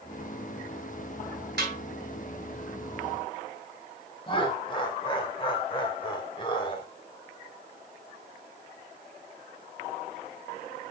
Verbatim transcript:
(no speech)